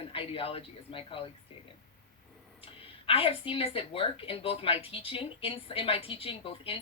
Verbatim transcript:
an ideology, as my colleague stated. I have seen this at work in both my teaching, in, in my teaching both in